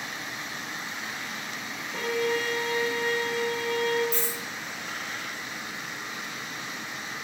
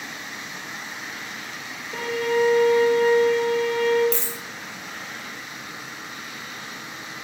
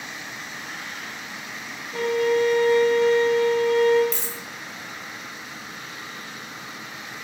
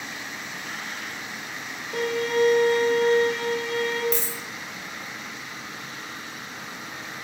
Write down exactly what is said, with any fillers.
(no speech)